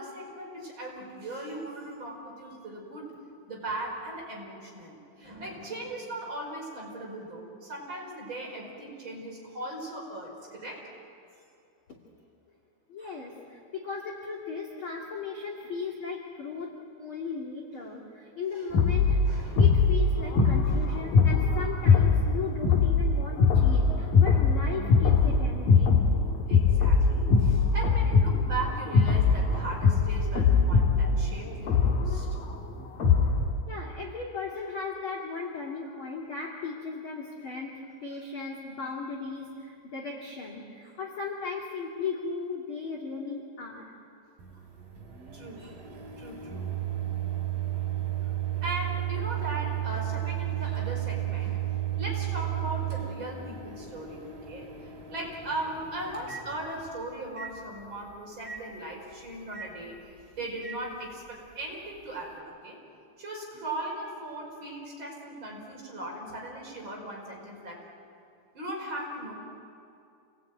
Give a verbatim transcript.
segment which I would really want to talk with you is the good, the bad, and the emotional. Like change is not always comfortable though. Sometimes the day everything changes also hurts, correct? Yes, because the truth is, transformation feels like growth only later. In the moment, it feels like confusion, and sometimes you don't even want change, but life gives it anyway. Exactly. And when you look back, you realize that the hardest days were the one that shaped you the most. Yeah, every person has that one turning point that teaches them strength, patience, boundaries, direction, or sometimes simply who they really are. True, true, true. And you know that uh, stepping into the other segment, let's talk about the real people story, okay? Like, um, I once heard a story about someone who said their life changed on a day they did not expect anything to happen, okay? She was scrolling her phone, feeling stressed and confused a lot, and suddenly she heard one sentence that you don't have to know